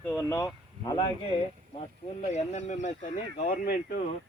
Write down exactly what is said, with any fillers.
చేస్తూ ఉన్నాం. అలాగే మా స్కూల్లో ఎన్ఎంఎంఎస్ అని గవర్నమెంట్